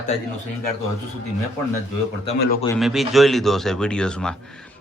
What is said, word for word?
માતાજીનો શ્રૃંગાર તો હજુ સુધી મેં પણ નથી જોયો, પણ તમે લોકોએ મેં બી જોઈ લીધો હશે વિડીયોઝમાં.